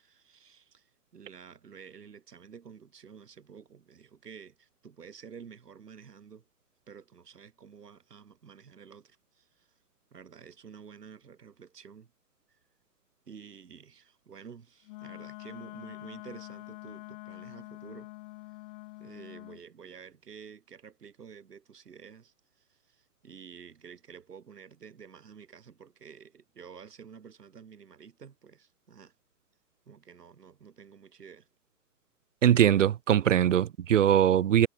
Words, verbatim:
la, lo- el examen de conducción hace poco. Me dijo que tú puedes ser el mejor manejando, pero tú no sabes cómo va a ma- manejar el otro. La verdad, es una buena re- reflexión. Y bueno, la verdad es que mu- muy, muy interesante tu- tus planes a futuro. Eh, voy, a- voy a ver qué, qué replico de, de tus ideas y qué, qué le puedo poner de, de más a mi casa, porque yo al ser una persona tan minimalista, pues, ajá, como que no, no, no tengo mucha idea. Entiendo, comprendo. Yo voy